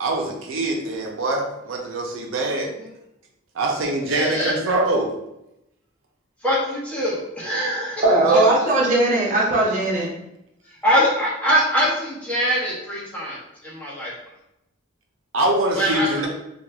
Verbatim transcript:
I was a kid then, boy. Went to go see Bad. I seen Janet Control. Fuck you too. Oh, I saw Janet. I saw Janet. I I I seen Janet three times in my lifetime. I want to see.